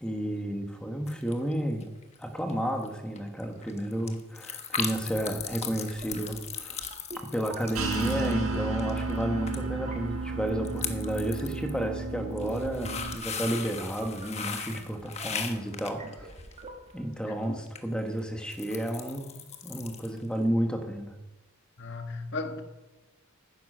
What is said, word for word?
E foi um filme aclamado, assim, né, cara? O primeiro filme a ser reconhecido pela academia, então acho que vale muito a pena quando tiveres a oportunidade de assistir. Parece que agora já tá liberado em um monte de plataformas e tal. Então, se tu puderes assistir, é um- uma coisa que vale muito a pena. Ah, mas